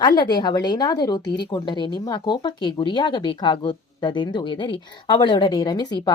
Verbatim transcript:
ಅಲ್ಲದೆ ಅವಳೇನಾದರೂ ತೀರಿಕೊಂಡರೆ ನಿಮ್ಮ ಕೋಪಕ್ಕೆ ಗುರಿಯಾಗಬೇಕಾಗುತ್ತದೆಂದು ಹೆದರಿ ಅವಳೊಡನೆ ರಮಿಸಿ